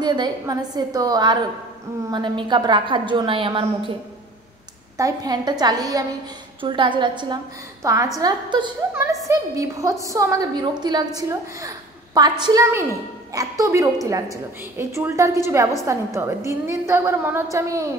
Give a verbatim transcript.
দিয়ে দেয়, মানে সে তো আর মানে মেকআপ রাখার জো নাই আমার মুখে। তাই ফ্যানটা চালিয়ে আমি চুলটা আঁচড়াচ্ছিলাম। তো আঁচড়ার তো ছিল মানে সে বিভৎস আমাকে বিরক্তি লাগছিল, পাচ্ছিলামই নি, এত বিরক্তি লাগছিল। এই চুলটার কিছু ব্যবস্থা নিতে হবে। দিন দিন তো একবার মনে হচ্ছে আমি